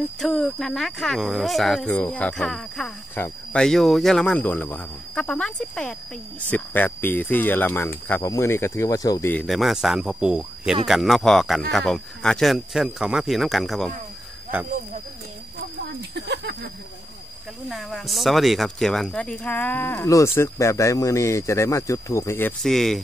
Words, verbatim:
ถูกนะนะค่ะสาธุครับผมครับไปอยู่เยอรมันโดนหรือเปล่าครับผมก็ประมาณสิบแปดปีสิบแปดปีที่เยอรมันครับผมมื้อนี้ก็ถือว่าโชคดีได้มาศาลพ่อปู่เห็นกันนอกพอกันครับผมอาเชิญเชิญเขามาพี่น้ำกันครับผมครับสวัสดีครับเจวันสวัสดีค่ะรู้สึกแบบใดมื้อนี้จะได้มาจุดธูปให้เอฟซี